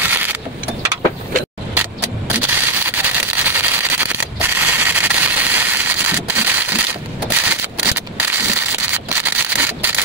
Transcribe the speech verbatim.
(no speech)